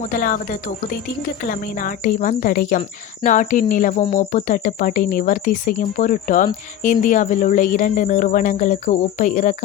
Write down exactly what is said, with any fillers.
முதலாவது தொகுதி திங்கட்கிழமை நாட்டை வந்தடையும். நாட்டின் நிலவும் உப்பு தட்டுப்பாட்டை நிவர்த்தி செய்யும் பொருட்டு இந்தியாவில் உள்ள இரண்டு நிறுவனங்களுக்கு உப்பை இறக்க